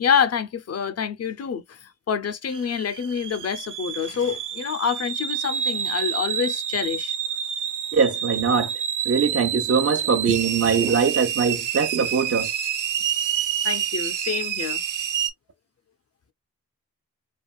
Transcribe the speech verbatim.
Yeah, thank you. For, uh, thank you too for trusting me and letting me the best supporter. So you know, our friendship is something I'll always cherish. Yes, why not? Really, thank you so much for being in my life as my best supporter. Thank you. Same here.